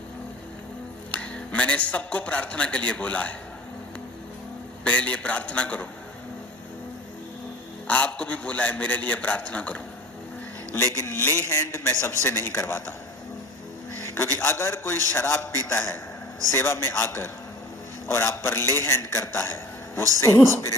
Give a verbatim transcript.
मैंने सबको प्रार्थना के लिए बोला है, मेरे लिए प्रार्थना करो। आपको भी बोला है मेरे लिए प्रार्थना करो, लेकिन ले हैंड मैं सबसे नहीं करवाता हूं, क्योंकि अगर कोई शराब पीता है सेवा में आकर और आप पर ले हैंड करता है, वो सेम स्पिरिट